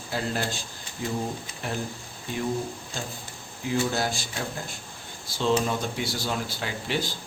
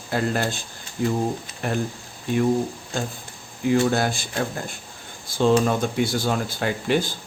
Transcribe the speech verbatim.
L dash, U, L, U, F, U dash, F dash. So now the piece is on its right place.